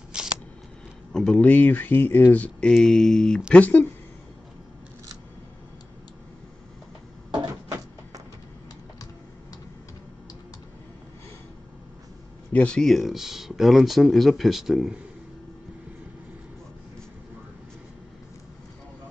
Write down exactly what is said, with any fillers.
I believe he is a Piston. Yes, he is. Ellenson is a Piston.